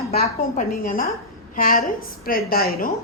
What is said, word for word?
Back Kom பண்ணிங்கன்னா hair spread ஆயிரும்.